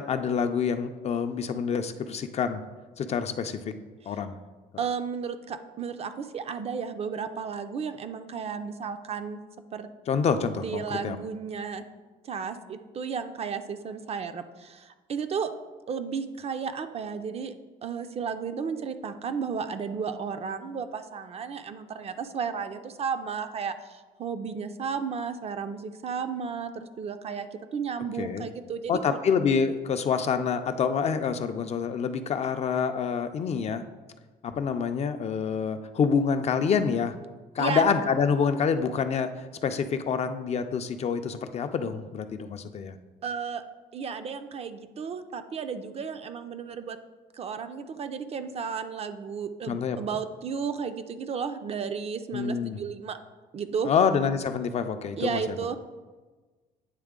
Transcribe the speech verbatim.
ada lagu yang, eee, bisa mendeskripsikan secara spesifik orang? Eee, menurut Kak menurut aku sih ada ya beberapa lagu yang emang kayak misalkan Contoh contoh seperti konkretnya apa? lagunya CHAS itu yang kayak Season Syrup. Itu tuh lebih kayak apa ya, jadi, eee, si lagu itu menceritakan bahwa ada dua orang, dua pasangan yang emang ternyata seleranya tuh sama, kayak hobinya sama, selera musik sama, terus juga kayak kita tuh Oke. nyambung kayak gitu. Oh Jadi tapi lebih ke suasana atau eh, sorry bukan suasana, lebih ke arah, eee, ini ya, apa namanya, eee, hubungan kalian ya, keadaan iya. keadaan hubungan kalian bukannya spesifik orang dia tuh si cowok itu seperti apa dong berarti dong maksudnya ya? Eee, iya ada yang kayak gitu, tapi ada juga yang emang bener-bener buat ke orang gitu Kak, jadi kayak misalkan lagu ab Contohnya apa tuh? About You kayak gitu-gitu loh dari sembilan belas tujuh Mmm. lima gitu. Oh The nineteen seventy five oke itu Iya masih itu. ada tuh.